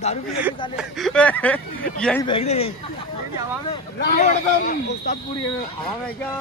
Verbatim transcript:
दारू भी निकाले यही फेंक दे हवा में सब पूरी हवा में क्या